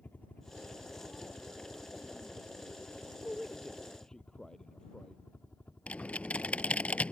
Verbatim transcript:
She cried in affright.